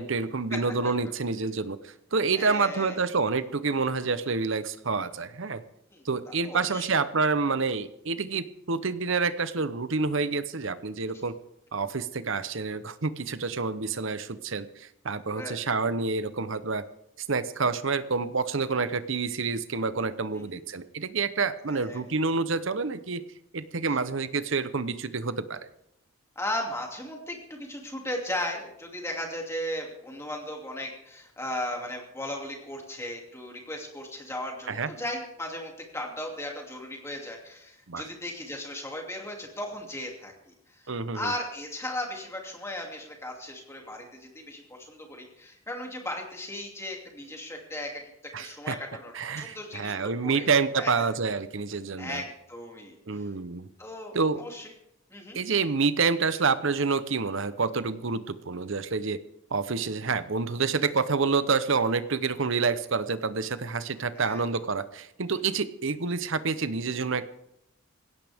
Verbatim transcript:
একটু এরকম বিনোদনও নিচ্ছে নিজের জন্য। তো এটার মাধ্যমে তো হ্যাঁ। আসলে অনেকটুকুই মনে হয় যে আসলে রিল্যাক্স হওয়া যায়। হ্যাঁ? হুম, তো তা তো এর পাশাপাশি অবশ্যই। আপনার মানে এটা কি প্রতিদিনের একটা আসলে রুটিন হয়ে গিয়েছে যে আপনি যেরকম আ অফিস থেকে আসছেন এরকম কিছুটা সময় বিছানায় শুচ্ছেন। তারপর হচ্ছে রাইট। শাওয়ার নিয়ে এরকম হয়তোবা স্ন্যাকস খাওয়ার সময় এরকম পছন্দের কোনো একটা টিভি সিরিজ কিংবা কোনো একটা মুভি হুম, দেখছেন। এটা কি একটা মানে হ্যাঁ। রুটিন অনুযায়ী চলে নাকি এর থেকে মাঝে, মাঝে কিছু এরকম বিচ্যুতি হতে পারে? আ মাঝে মধ্যে একটু কিছু ছুটে যায়। যদি দেখা যায় যে বন্ধু-বান্ধব অনেক আ মানে বলাবলি করছে, একটু রিকোয়েস্ট করছে যাওয়ার জন্য। হ্যাঁ, তো যাই মাঝে মধ্যে একটু আড্ডাও দেওয়াটা জরুরি হয়ে যায়। বাহ! যদি দেখি যে আসলে সবাই বের হয়েছে তখন যেয়ে থাকি। হুম, হুম, হুম। আর এছাড়া বেশিরভাগ সময় আমি আসলে কাজ শেষ করে বাড়িতে যেতেই বেশি পছন্দ করি। কারণ ওই যে বাড়িতে সেই যে একটা নিজস্ব একটা একাকিত্ব একটা সময় কাটানোর পছন্দের হ্যাঁ, জিনিসগুলো ওই মি করে টাইম টা হ্যাঁ, পাওয়া যায় আরকি নিজের জন্য। একদমই। হুম। তো তো অবশ্যই হু, হু। এই যে মি টাইমটা আসলে আপনার জন্য কি মনে হয় কতটুকু গুরুত্বপূর্ণ? যে আসলে যে অফিস শেষে হ্যাঁ, বন্ধুদের সাথে কথা বললেও তো আসলে অনেকটুকু এরকম রিল্যাক্স করা যায়। তাদের সাথে হাসি ঠাট্টা হ্যাঁ। আনন্দ করা। কিন্তু এই যে এগুলি ছাপিয়ে যে নিজের জন্য এক